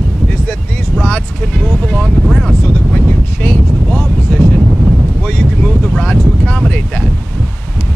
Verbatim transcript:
is that these rods can move along the ground so that when you change the ball position, well, you can move the rod to accommodate that.